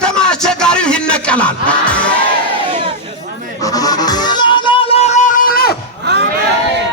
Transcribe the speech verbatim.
ከተማ አስቸጋሪው ይነቀላል።